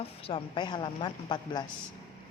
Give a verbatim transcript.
sampai halaman empat belas.